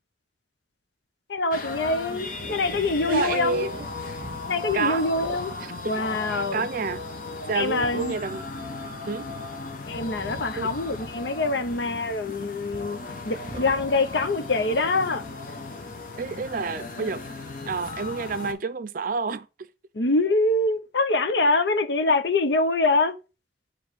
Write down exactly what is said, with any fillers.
Hello chị Nhi, cái này có gì vui vui không? Cái này có gì có. vui vui không? Wow. Có nha. Sao em là như vậy ừ? Em là rất là hóng được nghe mấy cái drama rồi giật gân gây cấn của chị đó. Ý, ý là bây giờ à, em muốn nghe drama trốn công sở không? Ừ, hấp dẫn vậy, mấy nay chị đi làm cái gì vui vậy?